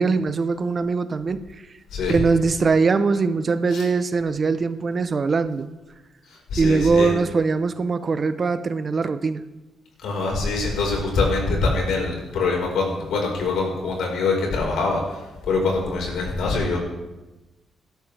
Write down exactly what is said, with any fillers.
al gimnasio fue con un amigo también, que Sí, nos distraíamos y muchas veces se nos iba el tiempo en eso, hablando. Y sí, luego nos sí. poníamos como a correr para terminar la rutina. Ajá, sí, sí, entonces justamente también el problema cuando, bueno, aquí iba con, con un amigo de que trabajaba, pero cuando comencé en el gimnasio yo